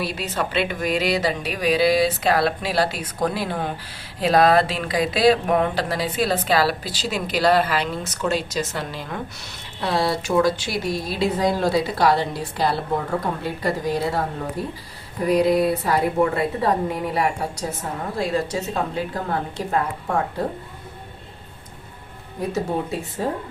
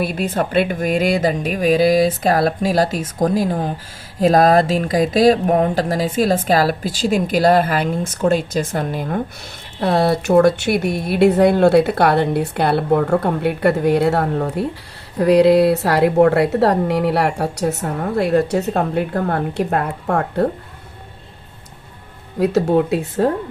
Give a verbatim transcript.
ఇది సపరేట్ వేరేదండి, వేరే స్కాలప్ని ఇలా తీసుకొని నేను ఇలా దీనికైతే బాగుంటుందనేసి ఇలా స్కాలప్ ఇచ్చి దీనికి ఇలా హ్యాంగింగ్స్ కూడా ఇచ్చేసాను నేను. చూడొచ్చు ఇది ఈ డిజైన్లోది అయితే కాదండి స్కాలప్ బార్డర్, కంప్లీట్గా అది వేరే దానిలోది, వేరే శారీ బార్డర్ అయితే దాన్ని నేను ఇలా అటాచ్ చేశాను. సో ఇది వచ్చేసి కంప్లీట్గా మనకి బ్యాక్ పార్ట్ విత్ బోటీస్.